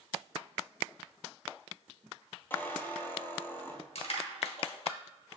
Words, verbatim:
(no speech)